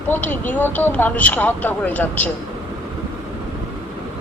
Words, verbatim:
প্রতিনিয়ত মানুষকে হত্যা করে যাচ্ছে।